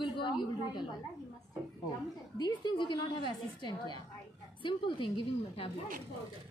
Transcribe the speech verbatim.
You will go and you will do it alone. Oh. These things you cannot have assistant here. Simple thing, giving a tablet.